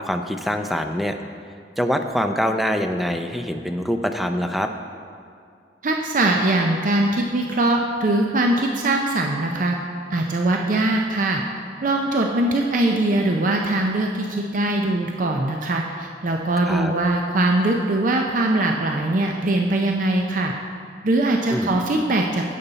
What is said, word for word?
ความคิดสร้างสรรค์เนี่ยจะวัดความก้าวหน้ายังไงให้เห็นเป็นรูปธรรมล่ะครับทักษะอย่างการคิดวิเคราะห์หรือความคิดสร้างสรรค์นะคะอาจจะวัดยากค่ะลองจดบันทึกไอเดียหรือว่าทางเลือกที่คิดได้ดูก่อนนะคะแล้วก็ครับดูว่าความลึกหรือว่าความหลากหลายเนี่ยเปลี่ยนไปยังไงค่ะหรืออาจจะอืม ขอฟีดแบ็กจาก